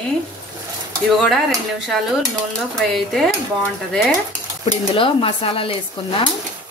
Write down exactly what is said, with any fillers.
ఇవి కూడా రెండు నిమిషాలు నూనెలో ఫ్రై అయితే బాగుంటది. ఇప్పుడు ఇందులో మసాలాలు వేసుకుందాం.